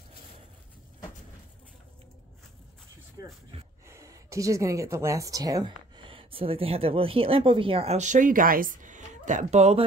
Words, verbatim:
She's scared. Teacher's gonna get the last two. So like they have their little heat lamp over here. I'll show you guys that bulb